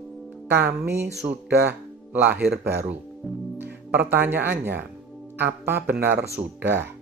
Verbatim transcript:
kami sudah lahir baru. Pertanyaannya, apa benar sudah?